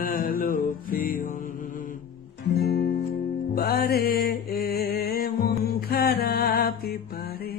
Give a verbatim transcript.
পারে মন খারাপই পারে।